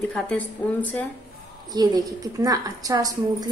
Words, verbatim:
दिखाते हैं स्पून से। ये देखिए कितना अच्छा स्मूथली